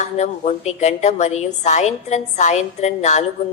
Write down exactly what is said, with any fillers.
మధ్యాహ్నం ఒంటి గంట మరియు సాయంత్రం సాయంత్రం నాలుగు